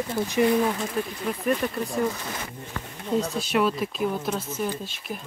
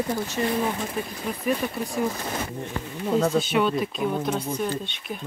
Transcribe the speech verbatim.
Очень много таких расцветок красивых. Есть еще вот такие вот расцветочки.